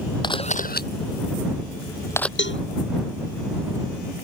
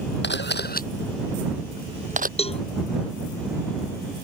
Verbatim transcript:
(no speech)